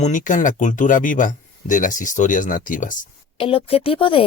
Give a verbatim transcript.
comunican la cultura viva de las historias nativas. El objetivo de